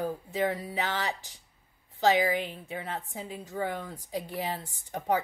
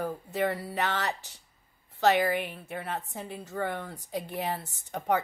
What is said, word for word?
they're not firing, they're not sending drones against a part